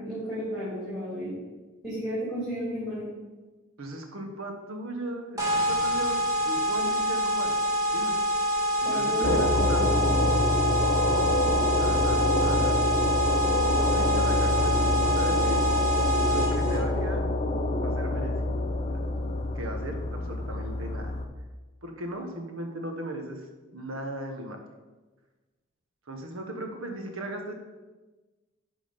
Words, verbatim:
Nunca me han llevado bien. Ni siquiera te considero mi hermano. Pues es culpa tuya, es culpa tuya. Tú ponte y ya como, dime, si yo nunca te he comprado. Ajá, ajá. No me eches acá con eso. Tú sabes que lo que te va a quedar va a ser merecido. Que va a ser absolutamente nada. ¿Por qué no? Simplemente no te mereces nada de mi magia. Entonces no te preocupes, ni siquiera gastes